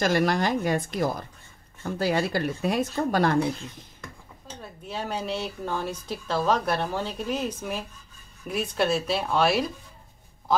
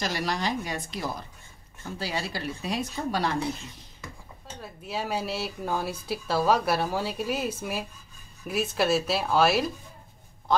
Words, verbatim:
कर लेना है गैस की। और हम तैयारी कर लेते हैं इसको बनाने की। रख दिया मैंने एक नॉन स्टिक तवा गर्म होने के लिए। इसमें ग्रीस कर देते हैं ऑयल।